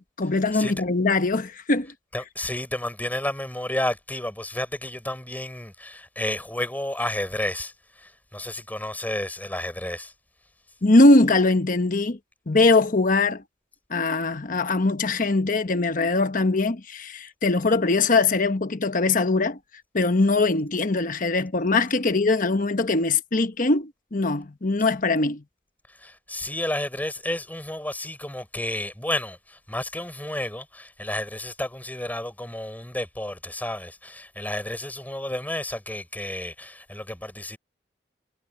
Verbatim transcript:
completando Sí, mi te- calendario. Te- Sí, te mantiene la memoria activa. Pues fíjate que yo también eh, juego ajedrez. No sé si conoces el ajedrez. Nunca lo entendí. Veo jugar a, a- a mucha gente de mi alrededor también, te lo juro, pero yo so- seré un poquito cabeza dura, pero no lo entiendo el ajedrez. Por más que he querido en algún momento que me expliquen, no, no es para mí. Sí, el ajedrez es un juego así como que, bueno, más que un juego, el ajedrez está considerado como un deporte, ¿sabes? El ajedrez es un juego de mesa que, que en lo que participa